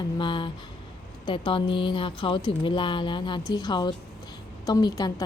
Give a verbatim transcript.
มาแต่ตอนนี้นะเขาถึงเวลาแล้วนะที่เขาต้องมีการ